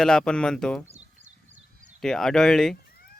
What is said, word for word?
त्याला आपण म्हणतो ते आढळले